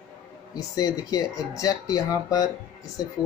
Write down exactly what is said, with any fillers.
इससे देखिए एग्जैक्ट यहाँ पर इसे